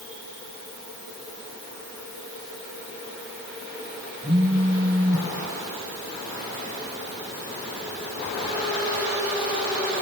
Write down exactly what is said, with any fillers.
(no speech)